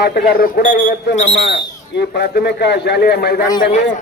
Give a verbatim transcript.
ಆಟಗಾರರು ಕೂಡ ಇವತ್ತು ನಮ್ಮ ಈ ಪ್ರಾಥಮಿಕ ಶಾಲೆಯ ಮೈದಾನದಲ್ಲಿ